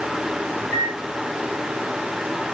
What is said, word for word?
(no speech)